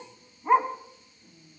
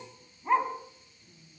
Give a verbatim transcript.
(no speech)